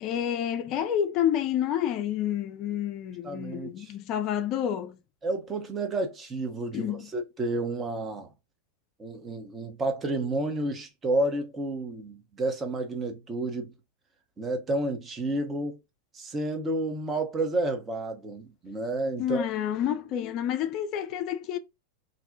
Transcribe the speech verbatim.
É, é aí também, não é? Em, em- em Justamente. Salvador? É o ponto negativo de você ter uma, um, um- um patrimônio histórico dessa magnitude, né, tão antigo, sendo mal preservado, né? Então, É uma pena, mas eu tenho certeza que